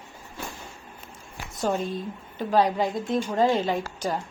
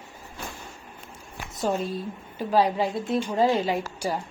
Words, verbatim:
sorry একটু ব্রাইটে দিয়ে ঘোরার এই লাইটটা